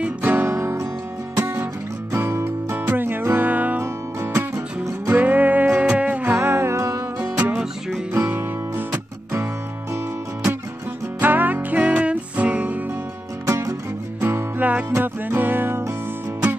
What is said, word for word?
Bring it round to way high up your street. I can see like nothing else.